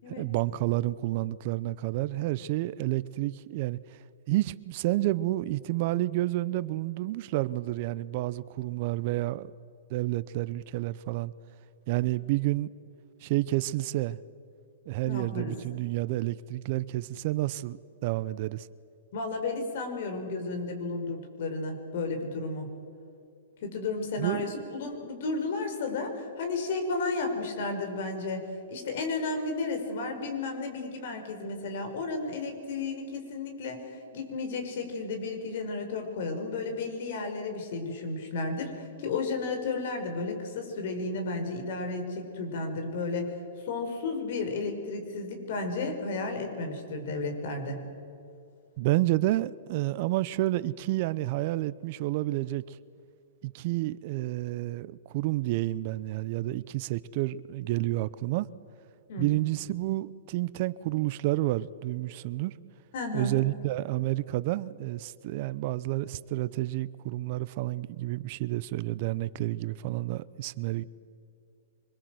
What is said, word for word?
Evet. bankaların kullandıklarına kadar her şey elektrik, yani hiç sence bu ihtimali göz önünde bulundurmuşlar mıdır? Yani bazı kurumlar veya devletler, ülkeler falan, yani bir gün şey kesilse, her Ne yerde, bütün yaparız? dünyada elektrikler kesilse nasıl devam ederiz? Valla ben hiç sanmıyorum göz önünde bulundurduklarını böyle bir durumu. Kötü durum Bu senaryosu bulun, durdularsa da hani şey falan yapmışlardır bence. İşte en önemli neresi var? Bilmem ne bilgi merkezi mesela. Oranın elektriğini kesinlikle gitmeyecek şekilde bir iki jeneratör koyalım. Böyle belli yerlere bir şey düşünmüşlerdir. Ki o jeneratörler de böyle kısa süreliğine bence idare edecek türdendir. Böyle sonsuz bir elektriksizlik bence hayal etmemiştir devletlerde. bence de e, ama şöyle iki, yani hayal etmiş olabilecek iki e, kurum diyeyim ben, yani ya da iki sektör geliyor aklıma. Hmm. Birincisi bu think tank kuruluşları var, duymuşsundur. Hı hı. Özellikle Amerika'da e, st- yani bazıları strateji kurumları falan gibi bir şey de söylüyor. Dernekleri gibi falan da isimleri